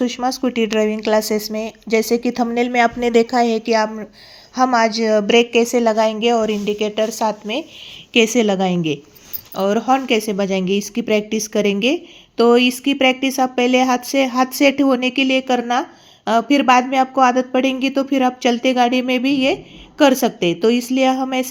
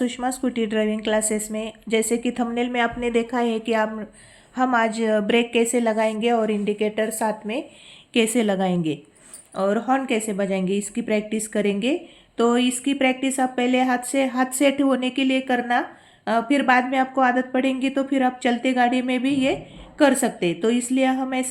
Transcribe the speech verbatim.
Sushma scooty driving classes में जैसे कि थंबनेल में आपने देखा है कि आप हम आज ब्रेक कैसे लगाएंगे और इंडिकेटर साथ में कैसे लगाएंगे और हॉर्न कैसे बजाएंगे इसकी प्रैक्टिस करेंगे। तो इसकी प्रैक्टिस आप पहले हाथ से हाथ सेट होने के लिए करना, फिर बाद में आपको आदत पड़ेगी तो फिर आप चलते गाड़ी में भी ये कर सकते हैं। तो इसलिए हम ऐसे